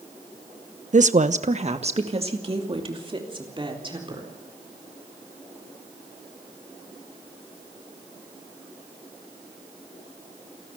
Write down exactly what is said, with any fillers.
This was, perhaps, because he gave way to fits of bad temper.